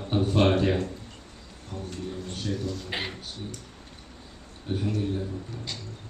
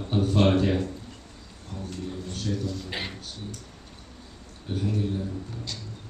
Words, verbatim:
الفاتحة. أعوذ بالله من الشيطان الرجيم. الحمد لله رب العالمين.